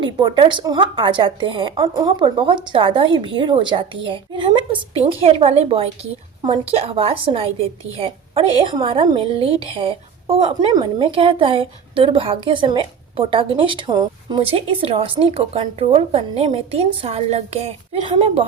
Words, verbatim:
Reporters वहाँ आ जाते हैं और वहाँ पर बहुत ज़्यादा ही भीड़ हो जाती है। फिर हमें उस पिंक हेयर वाले बॉय की मन की आवाज़ सुनाई देती है और ये हमारा मेन लीड है। वो अपने मन में कहता है, दुर्भाग्य से मैं प्रोटैगनिस्ट हूँ, मुझे इस रोशनी को कंट्रोल करने में तीन साल लग गए। फिर हमें